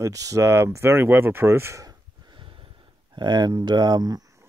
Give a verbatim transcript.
It's uh, very weatherproof, and um,